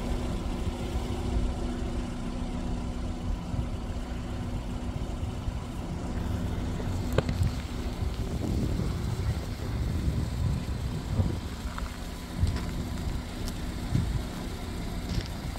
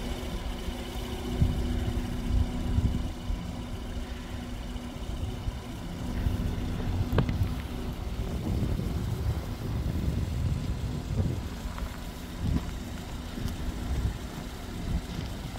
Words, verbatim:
(no speech)